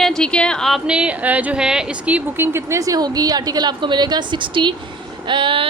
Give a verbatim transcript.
ठीक है, आपने जो है इसकी बुकिंग कितने से होगी, आर्टिकल आपको मिलेगा सिक्सटी